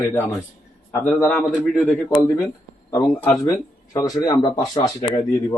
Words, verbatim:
এটা আনা হয়েছে। আপনারা যারা আমাদের ভিডিও দেখে কল দিবেন এবং আসবেন সরাসরি আমরা পাঁচশো আশি টাকায় দিয়ে দিব।